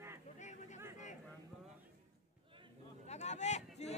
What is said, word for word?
লাগাবে